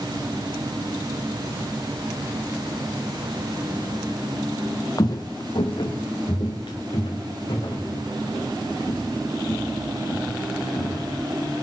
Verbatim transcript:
(no speech)